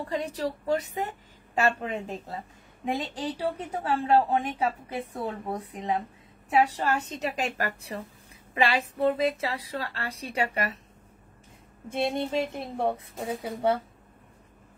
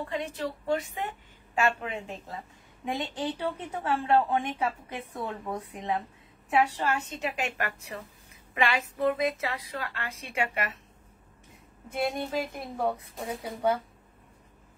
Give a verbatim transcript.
ওখানে চোখ পড়ছে তারপরে দেখলাম। নাহলে এইটাও কিন্তু আমরা অনেক আপুকে সোল বলছিলাম। চারশো আশি টাকায় পাচ্ছ, প্রাইস পড়বে চারশো আশি টাকা। যে নিবে ইনবক্স করে ফেলবা।